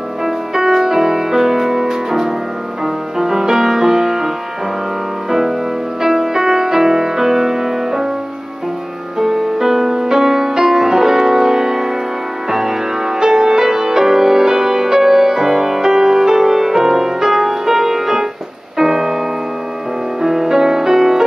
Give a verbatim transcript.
(no speech)